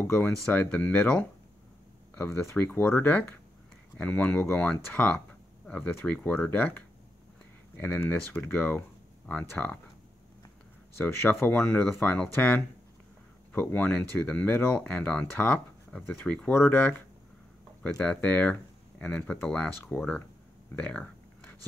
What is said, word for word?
will go inside the middle of the three-quarter deck, and one will go on top of the three-quarter deck, and then this would go on top. So shuffle one into the final ten, put one into the middle and on top of the three-quarter deck, put that there, and then put the last quarter there.